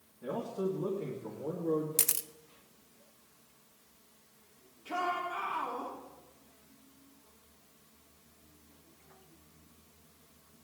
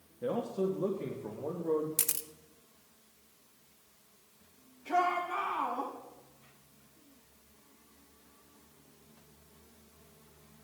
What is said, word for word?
They all stood looking from one road. Come on!